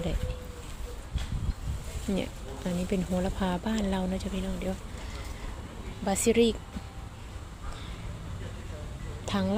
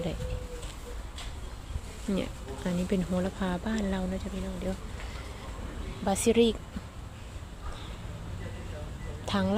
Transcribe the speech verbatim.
เนี่ยอันนี้เป็นโหระพาบ้านเรานะจ๊ะพี่น้องเดี๋ยวบาซิลิกถัง